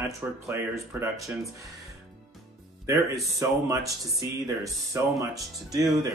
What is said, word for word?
Patchwork Players Productions. There is so much to see, there's so much to do.